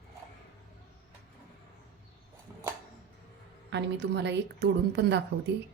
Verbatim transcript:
आणि मी तुम्हाला एक तोडून पण दाखवते